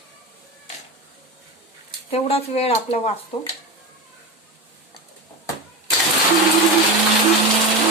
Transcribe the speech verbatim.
तेवढाच वेळ आपला वाचतो.